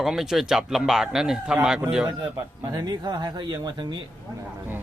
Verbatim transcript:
เขาไม่ช่วยจับลำบากนะนี่ถ้ามาคนเดียวมาทางนี้เขาให้เขาเอียงมาทางนี้